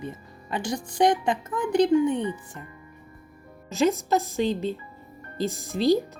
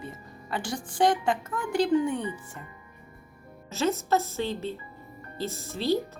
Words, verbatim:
адже це така дрібниця. Кажи спасибі, і світ